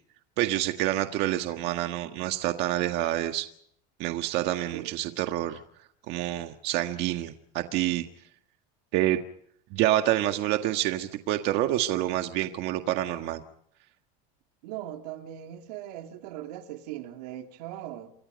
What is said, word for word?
Pues yo sé que la naturaleza humana no, no está tan alejada de eso. Me gusta también mucho ese terror como sanguíneo. ¿A ti te llama también más o menos la atención ese tipo de terror o solo más bien como lo paranormal? No, también ese, ese terror de asesinos. De hecho.